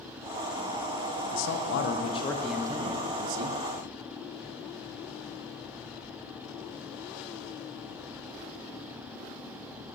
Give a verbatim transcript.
The salt water would short the antenna, you see?